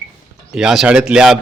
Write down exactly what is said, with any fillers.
या शाळेतल्या